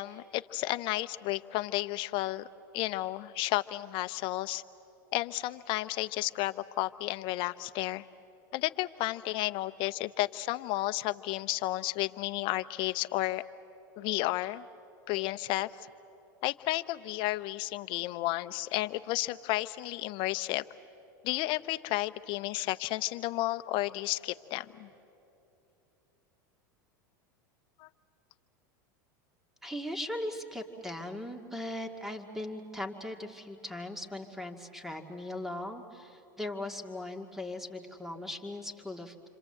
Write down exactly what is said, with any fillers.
Um, It's a nice break from the usual, you know, shopping hassles. And sometimes I just grab a coffee and relax there. Another fun thing I noticed is that some malls have game zones with mini arcades or V R experiences. I tried a V R racing game once and it was surprisingly immersive. Do you ever try the gaming sections in the mall or do you skip them? I usually skip them, but I've been tempted a few times when friends drag me along. There was one place with claw machines full of